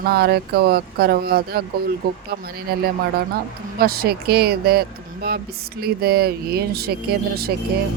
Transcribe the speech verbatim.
ಆರೋಗ್ಯಕರವಾದ ಗೋಲ್ಗಪ್ಪ ಮನೆಯಲ್ಲೇ ಮಾಡೋಣ. ತುಂಬ ಸೆಕೆ ಇದೆ, ತುಂಬ ಬಿಸಿಲಿದೆ. ಏನು ಸೆಕೆ ಅಂದರೆ ಸೆಕೆ.